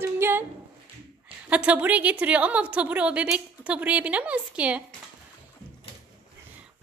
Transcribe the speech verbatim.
Gel. Ha tabure getiriyor ama tabure o bebek tabureye binemez ki.